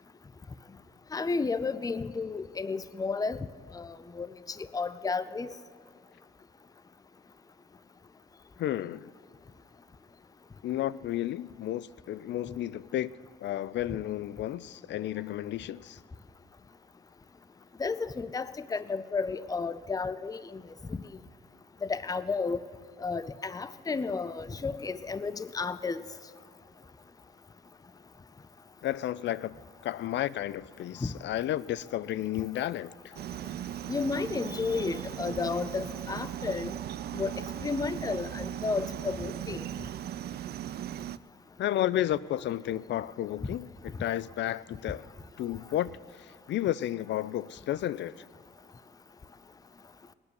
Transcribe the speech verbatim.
Have you ever been to any smaller, uh, more niche art galleries? Hmm, not really. Most mostly the big, uh, well-known ones. Any recommendations? There is a fantastic contemporary art gallery in the city that I adore. Uh, they often uh, showcase emerging artists. That sounds like a ki- my kind of place. I love discovering new talent. You might enjoy it. Uh, the artists often more experimental and thought-provoking. I'm always up for something thought-provoking. It ties back to the to what we were saying about books, doesn't it?